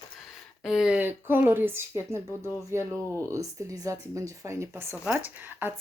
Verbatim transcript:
Kolor jest świetny, bo do wielu stylizacji będzie fajnie pasować. A